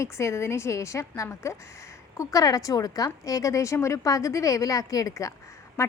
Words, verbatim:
Mix ചെയ്തതിന് ശേഷം നമുക്ക് കുക്കർ അടച്ചു കൊടുക്കാം. ഏകദേശം ഒരു പകുതി വേവിലാക്കി എടുക്കുക.